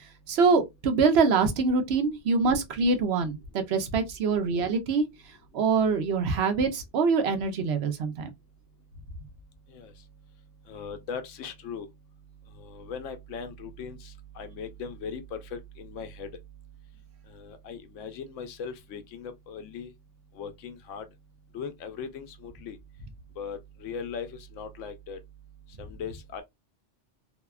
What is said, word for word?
So, to build a lasting routine, you must create one that respects your reality or your habits or your energy level sometime. Yes, uh, that's is true. Uh, when I plan routines, I make them very perfect in my head. Uh, I imagine myself waking up early, working hard, doing everything smoothly. But real life is not like that. Some days I